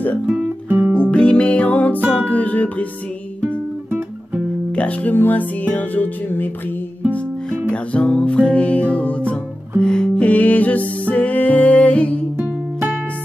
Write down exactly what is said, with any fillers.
Oublie mes hontes sans que je précise. Cache-le-moi si un jour tu me méprises, car j'en ferai autant. Et je sais